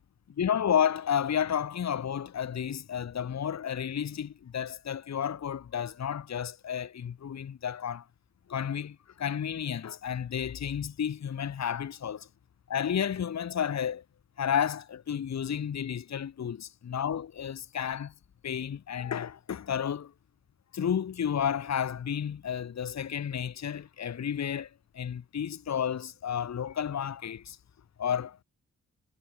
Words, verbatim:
You know what? Uh, we are talking about uh, this. Uh, the more uh, realistic that's the Q R code does not just uh, improving the con- conve- convenience, and they change the human habits also. Earlier, humans are ha- harassed to using the digital tools. Now, uh, scan, paying, and thorough through Q R has been uh, the second nature everywhere in tea stalls or local markets or